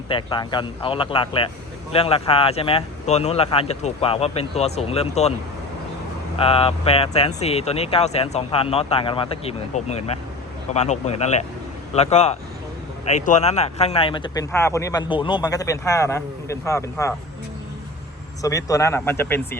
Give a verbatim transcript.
แตกต่างกันเอาหลักๆแหละเรื่องราคาใช่ไหมตัวนู้นราคาจะถูกกว่าเพราะเป็นตัวสูงเริ่มต้นแปดแสนสี่ตัวนี้เก้าแสนสองพันเนาะต่างกันมาตั้งกี่หมื่นหกหมื่นไหมประมาณหกหมื่นนั่นแหละแล้วก็ไอตัวนั้นอ่ะข้างในมันจะเป็นผ้าพวกนี้มันบุนุ่มมันก็จะเป็นผ้านะมันเป็นผ้าเป็นผ้าสวิตตัวนั้นอ่ะมันจะเป็นสี